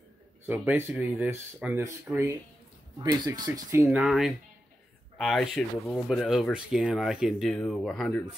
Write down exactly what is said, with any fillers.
So basically this, on this screen, basic sixteen nine, I should, with a little bit of overscan, I can do one hundred